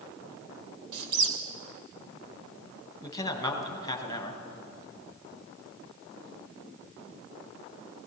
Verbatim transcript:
We cannot mount in half an hour.